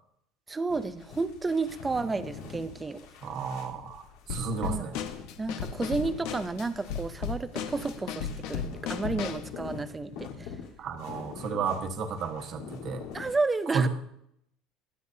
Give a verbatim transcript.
そうですね、本当に使わないです、現金を。ああ、進んでますね。なんか小銭とかがなんかこう触るとポソポソしてくるっていうか、あまりにも使わなすぎて。あのそれは別の方もおっしゃってて、あ、そうですか。